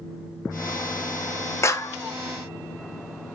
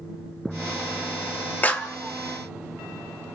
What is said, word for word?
(no speech)